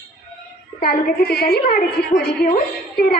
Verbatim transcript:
तालुक्याच्या ठिकाणी भाड्याची खोली घेऊन ते